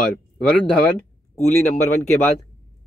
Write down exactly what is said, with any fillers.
और Varun Dhawan coolie number one के बाद